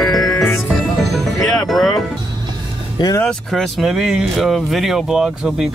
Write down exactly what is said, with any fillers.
Yeah, bro. You know, it's Chris. Maybe uh, video blogs will be